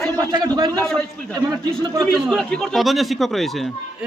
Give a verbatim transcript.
কতজন শিক্ষক রয়েছে?